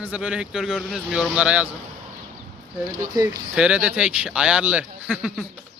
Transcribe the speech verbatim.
Böyle Hector gördünüz mü? Yorumlara yazın. F R D tek. F R D tek ayarlı.